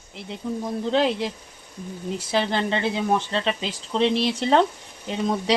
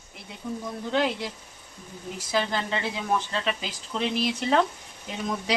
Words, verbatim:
এই দেখুন বন্ধুরা, এই যে মিক্সার গ্রাইন্ডারে যে মশলাটা পেস্ট করে নিয়েছিলাম এর মধ্যে